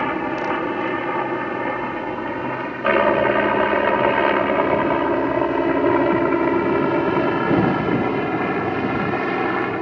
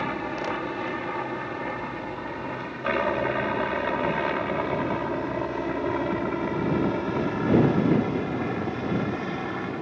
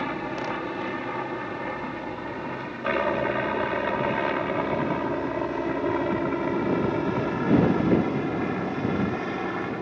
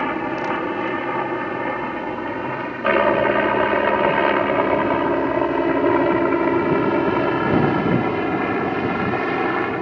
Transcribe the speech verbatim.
(no speech)